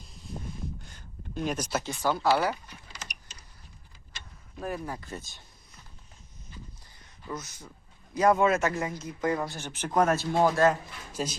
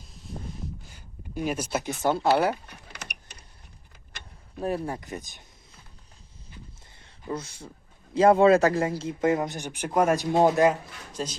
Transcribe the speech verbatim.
U mnie też takie są, ale no jednak wiecie. Już ja wolę tak lęgi, powiem wam szczerze, przykładać młode, w sensie